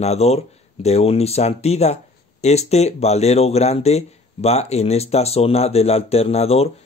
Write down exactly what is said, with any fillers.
ganador de un Nissan Tida. Este valero grande va en esta zona del alternador